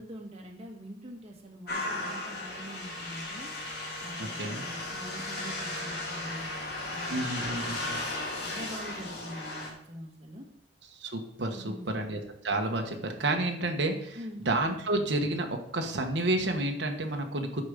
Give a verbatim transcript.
చదువుతూ ఉంటారంటే అవి వింటుంటే అసలు మనసు ఎంత హాయిగా ఉంటుందంటే ఓకే. హుహుహు. చాలా బాగా జరుగుతుందండి మొత్తం అసలు. సూపర్! సూపర్ అండి. అసలు చాలా బాగా చెప్పారు. కానీ ఏంటంటే హ్మ్. దాంట్లో జరిగిన ఒక్క సన్నివేశం ఏంటంటే మనం కొన్ని గు